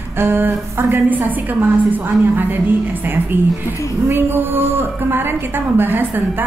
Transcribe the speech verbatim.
Uh, organisasi kemahasiswaan yang ada di S T F I. Okay. Minggu kemarin kita membahas tentang